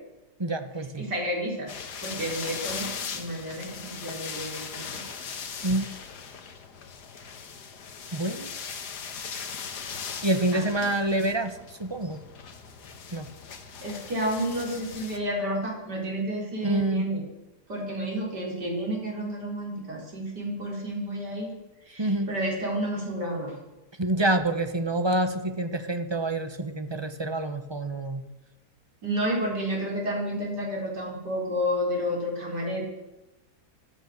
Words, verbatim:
Ya, pues Y sí. sai le bisa, perché dietro rimanere mm. Bueno. ¿Y el fin de semana le verás, supongo? No. Es que aún no sé si voy a trabajar, me tiene que decir mm. el viernes, porque me dijo que el que viene, que es Ronda Romántica, sí, cien por ciento voy a ir, uh-huh. pero de este aún no me aseguraba. Ya, porque si no va suficiente gente o hay suficiente reserva, a lo mejor no... No, y porque yo creo que también tendrá que rotar un poco de los otros camareros.